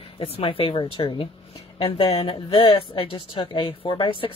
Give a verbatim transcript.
It's my favorite tree. And then this, I just took a four by six